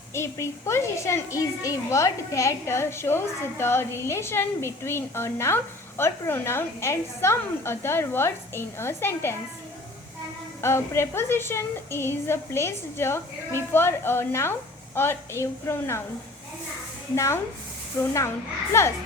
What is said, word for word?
A preposition is a word that uh, shows the relation between a noun or pronoun and some other words in a sentence. A preposition is uh, placed uh, before a noun or a pronoun. Noun, pronoun plus